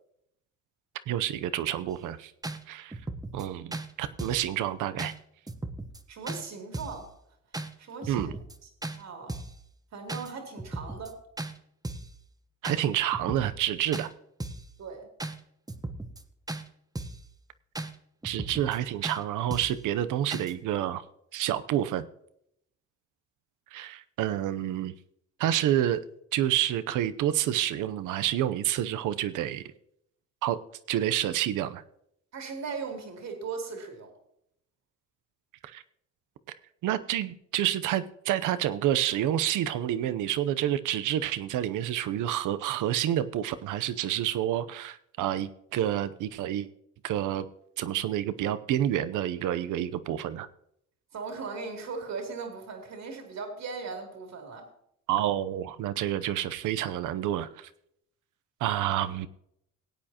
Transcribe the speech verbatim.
又是一个组成部分。嗯，它什么形状大概？什么形状？什么形状？嗯，啊，反正还挺长的。还挺长的，纸质的。对。纸质还挺长，然后是别的东西的一个小部分。嗯，它是就是可以多次使用的吗？还是用一次之后就得抛就得舍弃掉呢？它是耐用品，可以多次使用。那这就是它在它整个使用系统里面，你说的这个纸制品在里面是处于一个核核心的部分，还是只是说啊、呃、一个一个一个怎么说呢？一个比较边缘的一个一个一个部分呢？怎么可能跟你说核心的部分？肯定是比较边缘的部分了。哦，那这个就是非常有难度了啊。